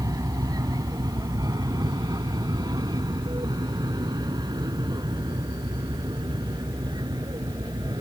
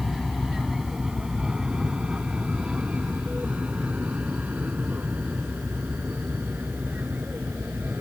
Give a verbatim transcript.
(no speech)